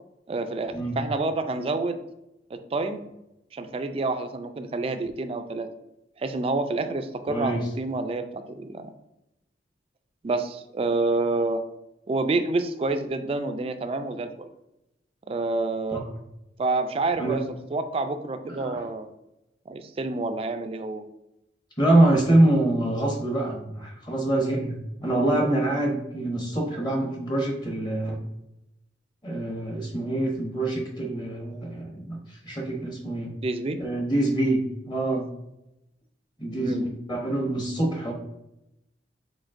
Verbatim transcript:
آه، في الاخر. مم. فاحنا برضك هنزود التايم مش هنخليه دقيقه واحده، مثلا ممكن نخليها دقيقتين او ثلاثه، بحيث ان هو في الاخر يستقر على كويس. السيما اللي هي بتاعت ال... بس آه هو بيكبس كويس جدا والدنيا تمام وزي الفل. آه طب فمش عارف بس حلو. تتوقع بكره كده هيستلموا ولا هيعمل ايه هو؟ لا، ما هيستلموا غصب بقى، خلاص بقى زهقنا. انا والله يا ابني انا قاعد من الصبح بعمل في البروجكت ال- آه، اسمه ايه، في البروجكت ال- آه، مش فاكر كان اسمه ايه. دي اس بي. دي اس بي اه دي اس بي بعمله من الصبح.